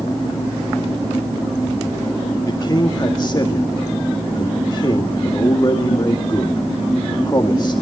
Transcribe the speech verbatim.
The king had said it, and the king had already made good the promise